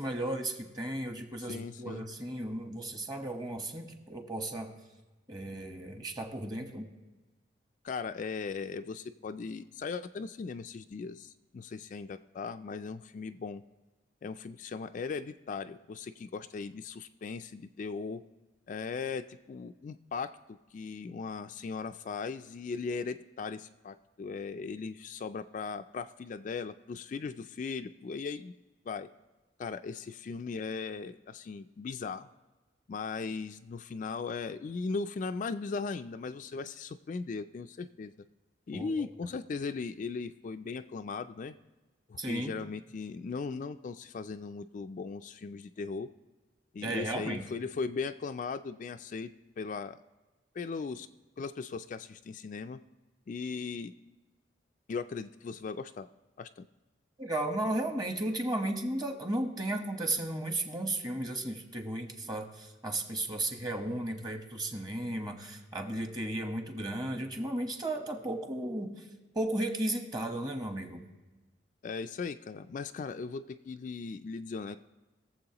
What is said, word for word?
melhores que tem, ou de coisas Sim, boas sim. assim? Você sabe algum assim que eu possa é, estar por dentro? Cara, é, você pode. Saiu até no cinema esses dias. Não sei se ainda tá, mas é um filme bom. É um filme que se chama Hereditário. Você que gosta aí de suspense, de terror, é tipo um pacto que uma senhora faz e ele é hereditário esse pacto. É, ele sobra para para a filha dela, para os filhos do filho, e aí vai. Cara, esse filme é assim bizarro. Mas no final é. E no final é mais bizarro ainda, mas você vai se surpreender, eu tenho certeza. E com certeza ele, ele foi bem aclamado, né? Porque Sim, geralmente não não estão se fazendo muito bons filmes de terror. E é, esse aí foi, realmente. ele foi bem aclamado, bem aceito pela, pelos, pelas pessoas que assistem cinema. E eu acredito que você vai gostar bastante. Legal, não, realmente, ultimamente não, tá- não tem acontecendo muitos bons filmes assim de terror em que fa- as pessoas se reúnem para ir para o cinema, a bilheteria é muito grande. Ultimamente tá, tá pouco, pouco requisitado, né, meu amigo? É isso aí, cara. Mas, cara, eu vou ter que lhe, lhe dizer, né?